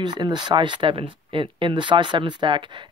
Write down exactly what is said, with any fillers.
used in the size seven in, in the size seven stack.